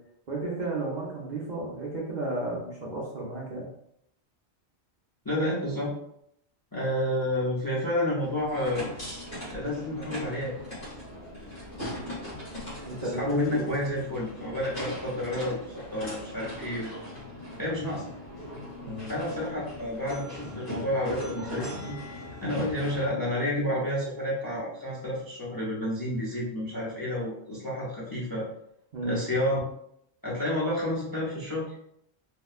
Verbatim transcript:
وهي كده كده لو ماركة نضيفة هي كده كده مش هتأثر معاك يعني. لا لا بالظبط. آه ففعلا الموضوع آه لازم تحافظ عليه. انت تسحبه منك وهي زي الفل، ما بالك بقى تقدر عليها وتسقط ولا مش عارف ايه، هي مش ناقصه. انا بصراحه بعد ما شفت الموضوع عربيات المصاريف دي، انا قلت يا باشا لا، ده انا ليا اجيب عربيه سفريه بتاع خمس تلاف في الشهر بالبنزين بزيت مش عارف ايه، لو اصلاحات خفيفه، آه، مم. صيانه، هتلاقي والله خمسة آلاف في الشهر.